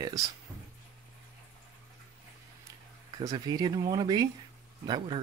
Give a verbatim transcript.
is. Because if he didn't want to be, that would hurt.